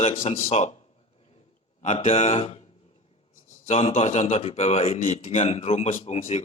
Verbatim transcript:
Selection shot. Ada contoh-contoh di bawah ini dengan rumus fungsi